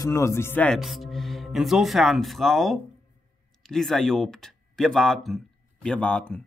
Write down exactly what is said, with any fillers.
nur sich selbst. Insofern, Frau Lisa Jobt, wir warten, wir warten.